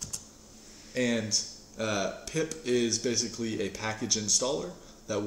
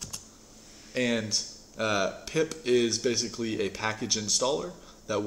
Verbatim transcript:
And uh, pip is basically a package installer that